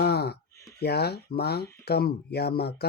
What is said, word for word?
యామకం యామకం